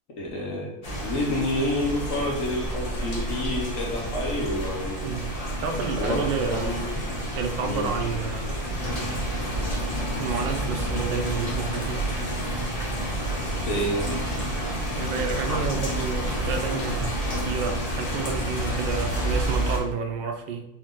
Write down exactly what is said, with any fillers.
الاثنين فاضل الخفيفين كده حيوان. تعرف الأغنية اللي بتعبر عن المعاناة السعودية ايه؟ يبقى يرجعنا برضه كده كتيرة ألفين وخمسين كده اللي اسمها الأرض ولا معرفش ايه